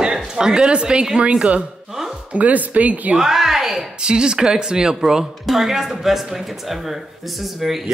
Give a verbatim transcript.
I'm gonna spank Marinka. Huh? I'm gonna spank you. Why? She just cracks me up, bro. Target has the best blankets ever. This is very easy.